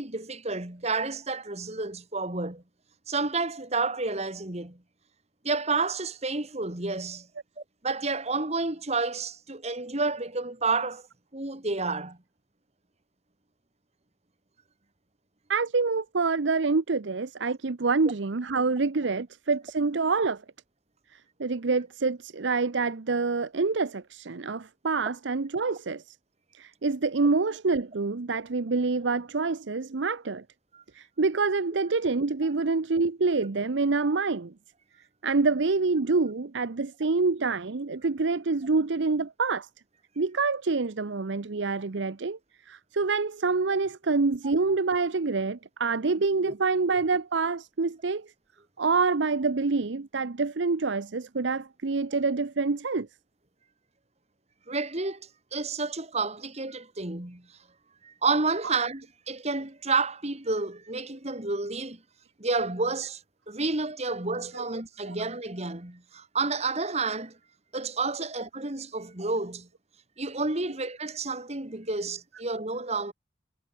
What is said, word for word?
difficult carries that resilience forward, sometimes without realizing it. Their past is painful, yes, but their ongoing choice to endure become part of who they are. As we move further into this, I keep wondering how regret fits into all of it. Regret sits right at the intersection of past and choices. Is the emotional proof that we believe our choices mattered. Because if they didn't, we wouldn't replay them in our minds. And the way we do, at the same time, regret is rooted in the past. We can't change the moment we are regretting. So, when someone is consumed by regret, are they being defined by their past mistakes or by the belief that different choices could have created a different self? Regret is such a complicated thing. On one hand, it can trap people, making them relive their worst, relive their worst moments again and again. On the other hand, it's also evidence of growth. You only regret something because you're no longer